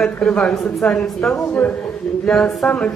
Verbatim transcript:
Открываем социальную столовую для самых